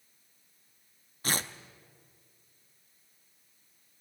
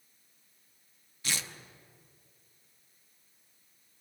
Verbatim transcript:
(no speech)